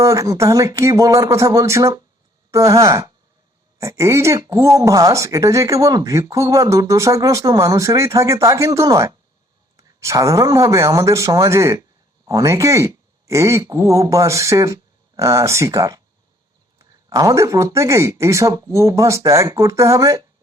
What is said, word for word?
তাহলে কি বলার কথা বলছিলাম? তো হ্যাঁ, এই যে কুঅভ্যাস, এটা যে কেবল ভিক্ষুক বা দুর্দশাগ্রস্ত মানুষেরই থাকে তা কিন্তু নয়। সাধারণভাবে আমাদের সমাজে অনেকেই এই কুঅভ্যাসের শিকার। আমাদের প্রত্যেকেই এইসব কুঅভ্যাস ত্যাগ করতে হবে